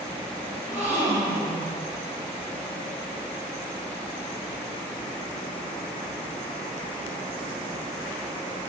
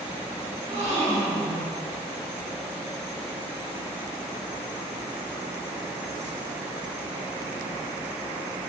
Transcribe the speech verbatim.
(no speech)